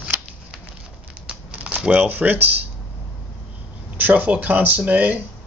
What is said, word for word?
Well, Fritz? Truffle consomme?